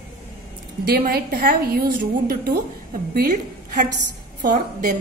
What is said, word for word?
They might have used wood to build huts for them.